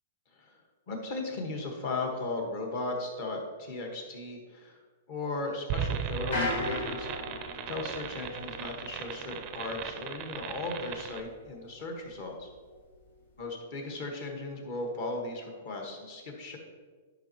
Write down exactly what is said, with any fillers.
Websites can use a file called robots.txt or special code algorithms to tell search engines not to show certain parts or even all of their site in the search results. Most big search engines will follow these requests and skip